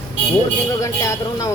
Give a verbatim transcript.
ಮೂರು ತಿಂಗಳ ಗಂಟೆ ಆದ್ರೂ ನಾವು